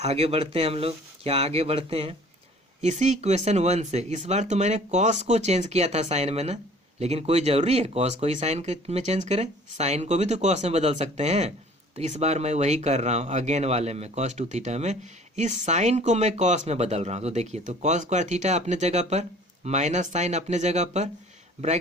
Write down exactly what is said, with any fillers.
आगे बढ़ते हैं हम लोग, क्या आगे बढ़ते हैं इसी क्वेश्चन वन से। इस बार तो मैंने कॉस को चेंज किया था साइन में ना, लेकिन कोई ज़रूरी है कॉस को ही साइन में चेंज करें? साइन को भी तो कॉस में बदल सकते हैं। तो इस बार मैं वही कर रहा हूँ, अगेन वाले में कॉस टू थीटा में इस साइन को मैं कॉस में बदल रहा हूँ। तो देखिए, तो कॉस स्क्वायर थीटा अपने जगह पर, माइनस साइन अपने जगह पर, ब्रैकेट